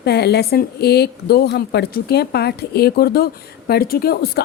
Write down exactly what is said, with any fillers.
lesson एक दो हम पढ़ चुके हैं, पाठ एक और दो पढ़ चुके हैं, उसका